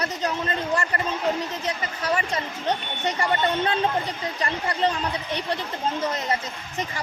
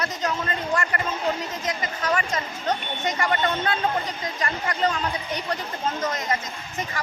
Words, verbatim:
আমাদের যে অঙ্গনওয়াড়ি ওয়ার্কার এবং কর্মীদের যে একটা খাবার চালু ছিল, সেই খাবারটা অন্যান্য প্রজেক্টে চালু থাকলেও আমাদের এই প্রজেক্টে বন্ধ হয়ে গেছে। সেই